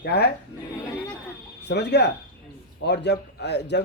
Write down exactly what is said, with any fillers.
क्या है, समझ गया। और जब जब